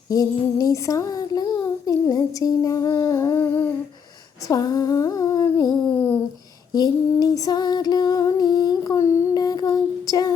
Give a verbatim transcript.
ఎన్నిసార్లు పిలిచినా స్వామి, ఎన్నిసార్లు నీ కొండకొచ్చా